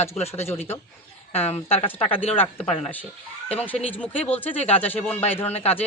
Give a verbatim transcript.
কাজগুলোর সাথে জড়িত, তার কাছে টাকা দিলেও রাখতে পারে না সে, এবং সে নিজ মুখেই বলছে যে গাঁজা সেবন বা এই ধরনের কাজে